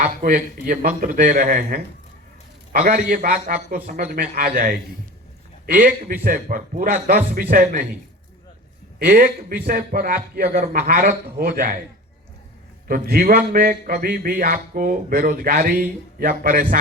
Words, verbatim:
आपको एक ये मंत्र दे रहे हैं। अगर ये बात आपको समझ में आ जाएगी, एक विषय पर, पूरा दस विषय नहीं, एक विषय पर आपकी अगर महारत हो जाए तो जीवन में कभी भी आपको बेरोजगारी या परेशानी